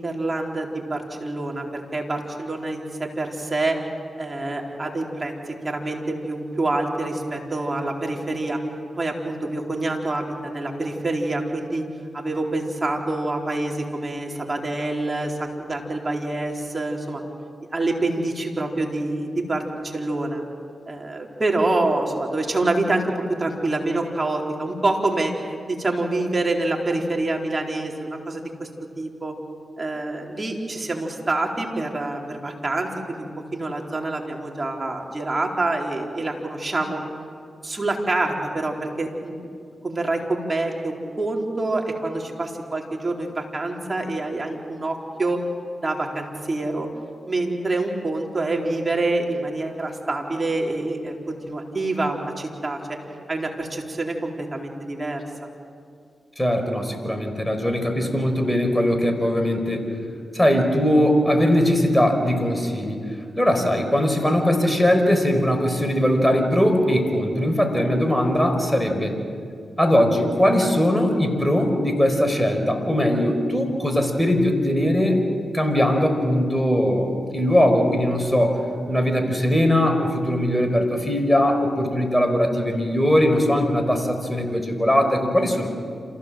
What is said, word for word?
Interland di Barcellona, perché Barcellona in sé per sé, ehm, ha dei prezzi chiaramente più più alti rispetto alla periferia. Poi appunto mio cognato abita nella periferia, quindi avevo pensato a paesi come Sabadell, Sant Cugat del Vallès, insomma i alle pendici proprio di di Barcellona. Ehm, però somma dove c'è una vita anche un po' più tranquilla, meno caotica, un po' come diciamo vivere nella periferia milanese, una cosa di questo tipo. Ehm, lì ci siamo stati per per vacanza, quindi un pochino la zona l'abbiamo già girata e e la conosciamo sulla carta però, perché converrai con me che un conto è quando ci passi qualche giorno in vacanza e hai anche un occhio da vacanziero, mentre un conto è vivere in maniera stabile e e continuativa una città, cioè hai una percezione completamente diversa. Certo, no, sicuramente hai ragione. Capisco molto bene quello che è poi ovviamente, sai, il tuo aver necessità di consigli. Allora sai, quando si fanno queste scelte è sempre una questione di valutare i pro e i contro. Infatti la mia domanda sarebbe: ad oggi quali sono i pro di questa scelta? O meglio, tu cosa speri di ottenere cambiando appunto il luogo? Quindi non so, una vita più serena, un futuro migliore per tua figlia, opportunità lavorative migliori, non so, anche una tassazione più agevolata. Ecco, quali sono?